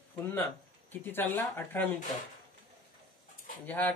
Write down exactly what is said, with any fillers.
पुन्हा किती चालला अठरा मिनिटं म्हणजे हा